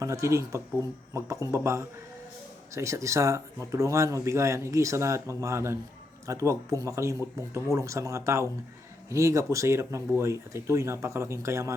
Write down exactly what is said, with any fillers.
manatiling pagpum, magpakumbaba sa isa't isa, magtulungan, magbigayan, igi sa lahat, magmahalan. At huwag pong makalimot mong tumulong sa mga taong hinihigap po sa hirap ng buhay, at ito'y napakalaking kayaman